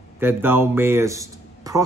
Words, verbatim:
that thou mayest